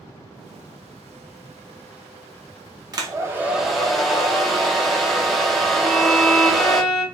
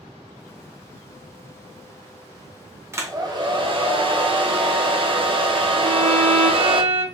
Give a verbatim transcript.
(no speech)